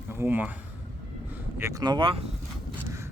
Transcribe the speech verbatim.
Гума як нова.